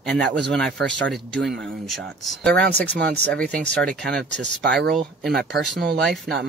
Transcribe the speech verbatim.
And that was when I first started doing my own shots. Around six months, everything started kind of to spiral in my personal life, not